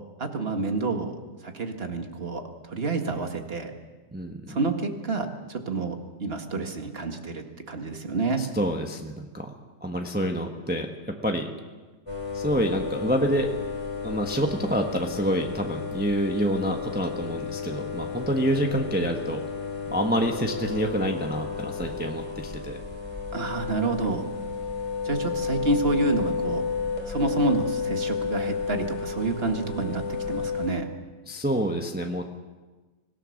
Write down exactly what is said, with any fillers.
あとまあ面倒を避けるためにこうとりあえず合わせて、うん、その結果ちょっともう今ストレスに感じてるって感じですよね。そうですね。なんかあんまりそういうのってやっぱりすごいなんか上辺で、まあ、仕事とかだったらすごい多分有用なことだと思うんですけど、まあ、本当に友人関係であるとあんまり接種的に良くないんだなってのは最近思ってきてて。ああ、なるほど。じゃあちょっと最近そういうのがこうそもそもの接触が減ったりとかそういう感じとかになってきてますかね。そうですね。もう